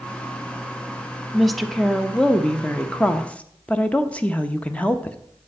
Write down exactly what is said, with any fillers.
Mister Carroll will be very cross, but I don't see how you can help it.